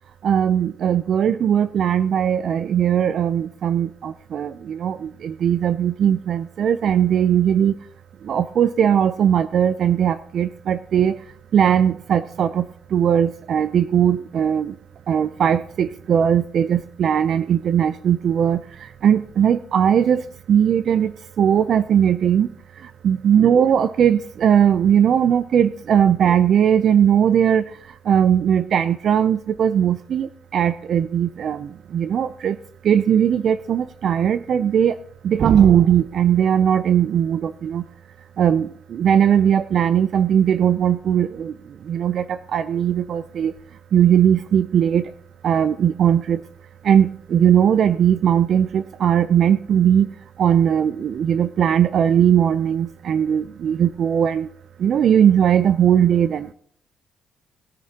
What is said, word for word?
Um, a girl tour planned by uh, here um, some of uh, you know these are beauty influencers, and they usually, of course, they are also mothers and they have kids, but they plan such sort of tours. Uh, they go uh, uh, five six girls, they just plan an international tour, and like I just see it and it's so fascinating. No uh, kids, uh, you know, no kids uh, baggage and no their um, tantrums, because mostly at uh, these um, you know trips, kids usually get so much tired that they become moody and they are not in mood of you know um, whenever we are planning something, they don't want to uh, you know get up early because they usually sleep late um, on trips. And you know that these mountain trips are meant to be on um, you know planned early mornings, and you, you go and you know you enjoy the whole day then.